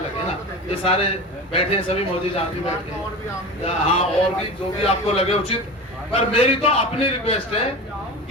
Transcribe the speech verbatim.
लगे ना, ये सारे बैठे सभी मौजूद आदमी बैठे, हाँ और भी जो भी आपको लगे उचित। पर मेरी तो अपनी रिक्वेस्ट है